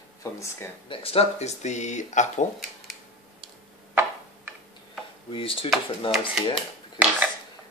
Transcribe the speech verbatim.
from the skin. Next up is the apple. We use two different knives here because